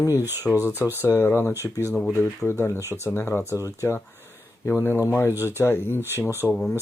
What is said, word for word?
Розуміють, що за це все рано чи пізно буде відповідальність, що це не гра, це життя. І вони ламають життя іншим особам.